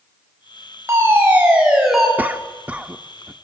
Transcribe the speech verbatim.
(no speech)